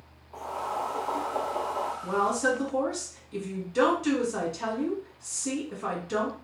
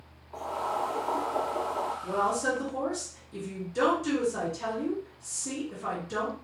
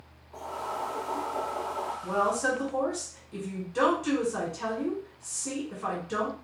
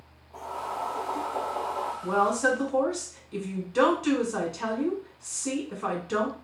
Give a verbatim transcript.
"Well," said the horse, "if you don't do as I tell you, see if I don't